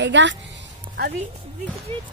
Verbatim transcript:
अभी